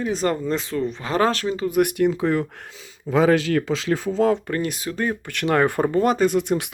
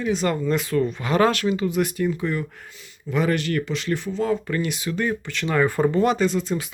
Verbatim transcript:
вирізав, несу в гараж, він тут за стінкою. В гаражі пошліфував, приніс сюди, починаю фарбувати за цим